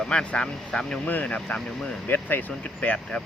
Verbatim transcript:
ประมาณสาม สามนิ้วมือนะครับสามนิ้วมือเบ็ดใส่ ศูนย์จุดแปด ครับ